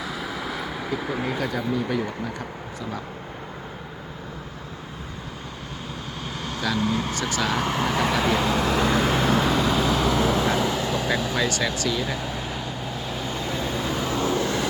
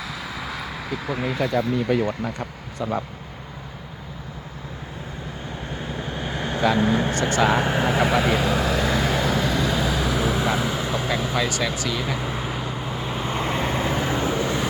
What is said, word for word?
คลิปพวกนี้ก็จะมีประโยชน์นะครับสำหรับการศึกษานะครับระเบียบการตกแต่งไฟแสงสีนะครับ